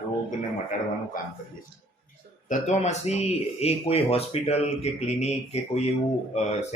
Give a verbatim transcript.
રોગને મટાડવાનું કામ કરીએ છીએ. તત્વમસી એ કોઈ હોસ્પિટલ કે ક્લિનિક કે કોઈ એવું